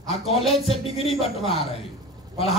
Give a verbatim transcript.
College से degree बंटवा रहे हैं।